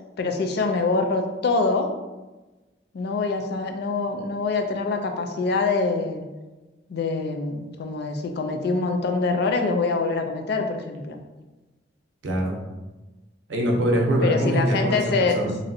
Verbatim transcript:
Pero si yo me borro todo, no voy a, no, no voy a tener la capacidad de, de, como decir, cometí un montón de errores, los voy a volver a cometer, por ejemplo. Claro. Y no podrías volver Pero a si la gente se... Cosas.